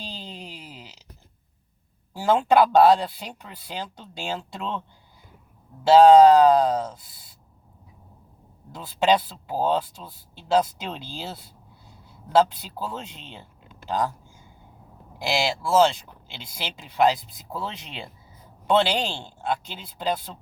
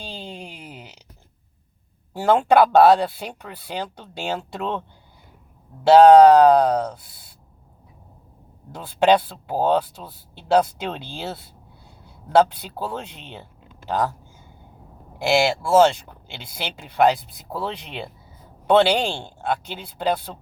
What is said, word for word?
e não trabalha cem por cento dentro das, dos pressupostos e das teorias da psicologia, tá? É lógico, ele sempre faz psicologia, porém, aqueles pressupostos